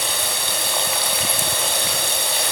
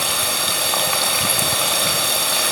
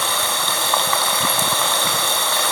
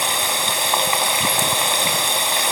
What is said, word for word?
(no speech)